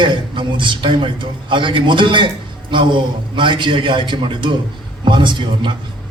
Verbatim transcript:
ನಮ್ಮೊಂದಿಷ್ಟು time ಆಯಿತು. ಹಾಗಾಗಿ ಮೊದಲನೇ ನಾವು ನಾಯಕಿಯಾಗಿ ಆಯ್ಕೆ ಮಾಡಿದ್ದು ಮಾನಸ್ವಿ ಅವ್ರನ್ನ.